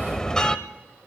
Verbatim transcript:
(no speech)